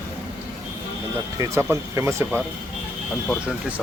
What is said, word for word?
ठेचा पण फेमस आहे फार, अनफॉर्च्युनेटली